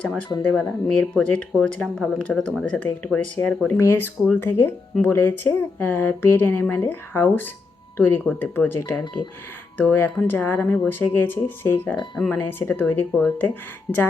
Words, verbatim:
আমার সন্ধেবেলা মেয়ের প্রজেক্ট করছিলাম, ভাবলাম চলো তোমাদের সাথে একটু করে শেয়ার করি। মেয়ের স্কুল থেকে বলেছে পেট অ্যানিম্যালে হাউস তৈরি করতে, প্রজেক্ট আর কি। তো এখন যা আর আমি বসে গিয়েছি সেই মানে সেটা তৈরি করতে। যা